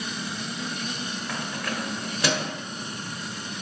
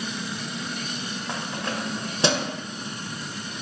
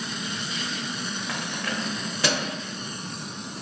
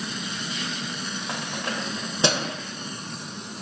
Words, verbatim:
(no speech)